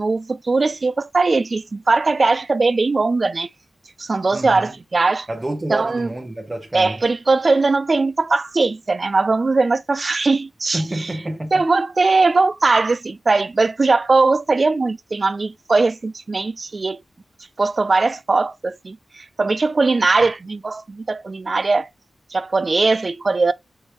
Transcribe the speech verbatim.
no futuro, assim, eu gostaria disso. Fora que a viagem também é bem longa, né? Tipo, são doze uhum. horas de viagem. É do outro então, lado do mundo, né, praticamente. É, por enquanto eu ainda não tenho muita paciência, né? Mas vamos ver mais pra frente. Se eu vou ter vontade, assim, pra ir. Mas pro Japão eu gostaria muito. Tem um amigo que foi recentemente e ele postou várias fotos, assim. Principalmente a culinária, também gosto muito da culinária japonesa e coreana.